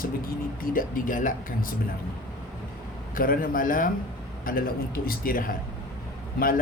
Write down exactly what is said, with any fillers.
sebegini tidak digalakkan sebenarnya. Kerana malam adalah untuk istirahat. Malam